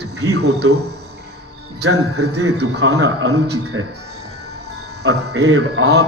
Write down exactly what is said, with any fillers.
भी हो तो जन हृदय दुखाना अनुचित है, अतएव आप